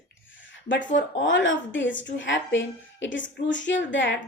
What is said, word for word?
But for all of this to happen, it is crucial that